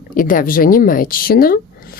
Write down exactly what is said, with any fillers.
Іде вже Німеччина.